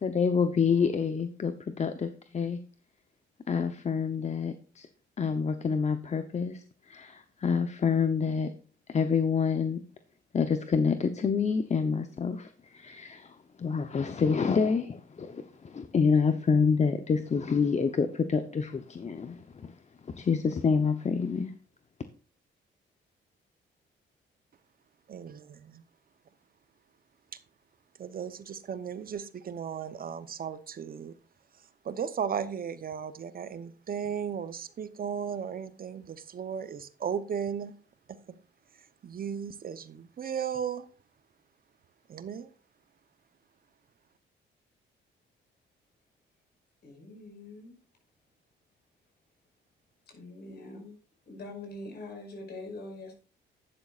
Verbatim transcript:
Today will be a good, productive day. I affirm that I'm working on my purpose. I affirm that everyone that is connected to me and myself will have a safe day. And I affirm that this will be a good, productive weekend. In Jesus' name I pray, amen. Amen. For those who just come in, we're just speaking on um, solitude. But that's all I had, y'all. Do y'all got anything you want to speak on or anything? The floor is open. Use as you will. Amen. Amen. Amen. Dominique, how did your day go yesterday?